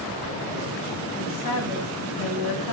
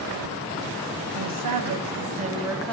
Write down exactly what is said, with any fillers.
Sabe,